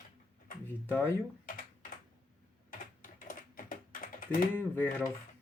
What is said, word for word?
Вітаю. Ти виграв.